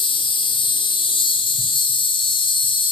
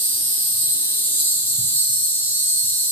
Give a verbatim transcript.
(no speech)